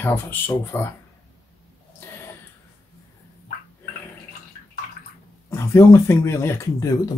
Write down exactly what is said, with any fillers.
have so far. Now the only thing really I can do at the